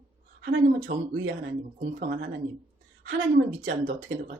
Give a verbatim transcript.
하나님은 정의의 하나님, 공평한 하나님. 하나님을 믿지 않는데 어떻게 너가